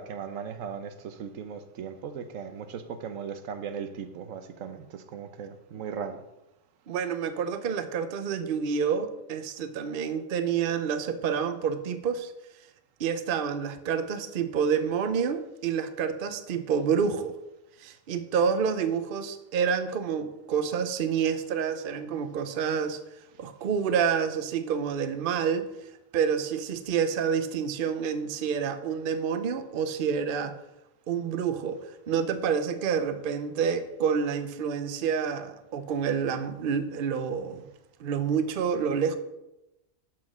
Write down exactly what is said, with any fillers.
que me han manejado en estos últimos tiempos, de que a muchos Pokémon les cambian el tipo, básicamente, es como que muy raro. Bueno, me acuerdo que las cartas de Yu-Gi-Oh! Este, también tenían, las separaban por tipos, y estaban las cartas tipo demonio y las cartas tipo brujo. Y todos los dibujos eran como cosas siniestras, eran como cosas oscuras, así como del mal, pero sí existía esa distinción en si era un demonio o si era un brujo. ¿No te parece que de repente con la influencia o con el, lo, lo mucho, lo lejos